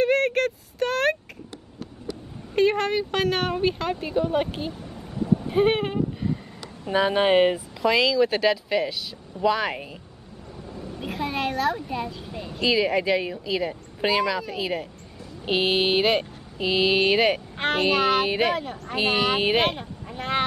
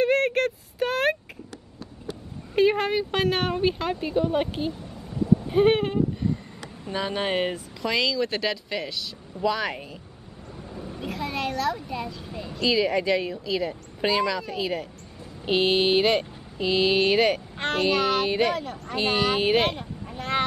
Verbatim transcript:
Did it get stuck? Are you having fun now? Be happy, go lucky. Nana is playing with a dead fish. Why? Because I love dead fish. Eat it, I dare you. Eat it. Put it in your mouth and eat it. Eat it. Eat it. Eat it. Eat it.